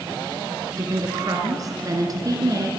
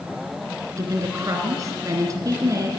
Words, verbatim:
Remove the crumbs, then into the egg.